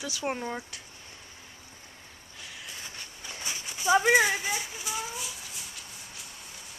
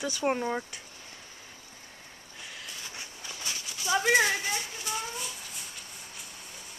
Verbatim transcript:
This one worked. So I'll be right back tomorrow.